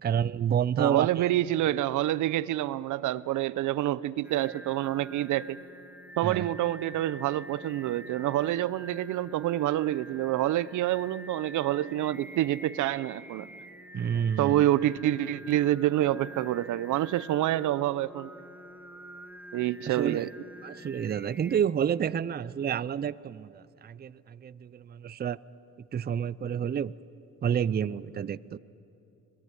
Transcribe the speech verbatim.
কারণ বন্ধ হলে মানে বেরিয়েছিল, এটা হলে দেখেছিলাম আমরা, তারপরে এটা যখন ওটিটিতে আসে তখন অনেকেই দেখে, সবারই হ্যাঁ, মোটামুটি এটা বেশ ভালো পছন্দ হয়েছে। না হলে যখন দেখেছিলাম তখনই ভালো লেগেছিল, এবার হলে কি হয় বলুন তো, অনেকে হলে সিনেমা দেখতে যেতে চায় না এখন আর। সব ওই উম, ওটিটি রিলিজের জন্যই অপেক্ষা করে থাকে, মানুষের সময়ের অভাব এখন এই হিসাবে। আসলে আসলে দাদা, কিন্তু এই হলে দেখার না আসলে আলাদা একটা মজা আছে। আগের আগের যুগের মানুষরা একটু সময় করে হলেও হলে গিয়ে মুভিটা দেখতো।